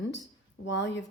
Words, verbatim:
And while you've